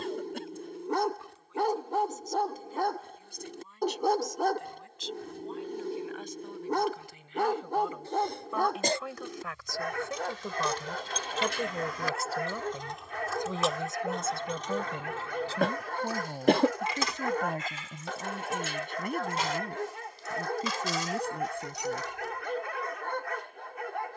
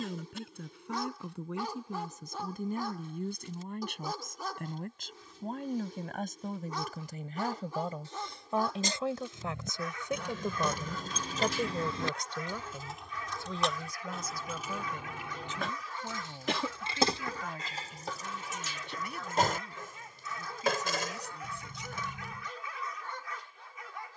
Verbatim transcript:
Carlo picked up five of the weighty glasses ordinarily used in wine shops, and which, while looking as though they would contain half a bottle, are in point of fact so thick at the bottom that they hold next to nothing. Three of these glasses were broken, two were whole. The picture of Virgil in his old age may have been used, but with pizza in this late century.